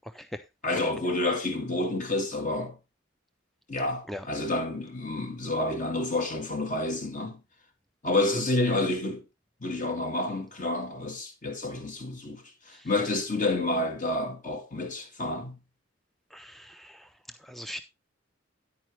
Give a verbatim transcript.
Okay. Also, obwohl du da viel geboten kriegst, aber ja, Ja. also dann, mm, so habe ich eine andere Vorstellung von Reisen, ne? Aber es ist sicherlich, also ich würde würde ich auch mal machen, klar, aber es, jetzt habe ich nicht so gesucht. Möchtest du denn mal da auch mitfahren? Also